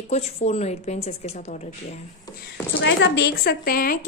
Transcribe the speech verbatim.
कुछ four note pens इसके साथ ऑर्डर किया है। सो गाइज आप देख सकते हैं कि